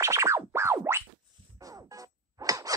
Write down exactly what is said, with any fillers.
(no speech)